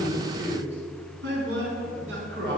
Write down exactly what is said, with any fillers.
Hi, Blair. Got crop.